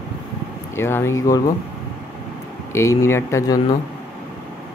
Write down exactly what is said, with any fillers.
এবার আমি কি করব, এই মিনারটার জন্য